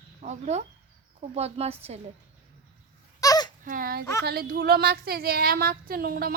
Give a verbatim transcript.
অভ্র খুব বদমাস ছেলে। হ্যাঁ খালি ধুলো মাখছে, যে মাখছে নোংরা।